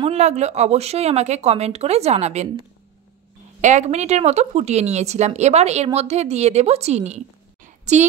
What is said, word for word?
কেমন লাগলো অবশ্যই আমাকে কমেন্ট করে জানাবেন। এক মিনিটের মতো ফুটিয়ে নিয়েছিলাম। এবার এর মধ্যে দিয়ে দেব চিনি। চিনি